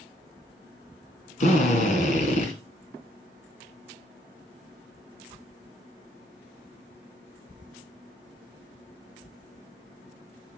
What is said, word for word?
(no speech)